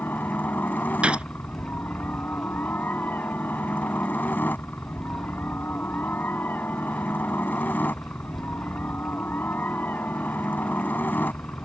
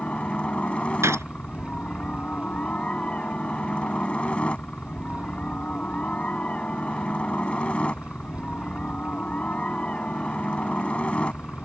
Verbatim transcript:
(no speech)